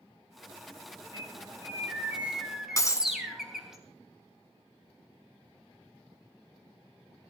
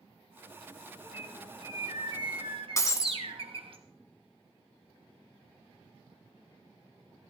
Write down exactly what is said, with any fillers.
(no speech)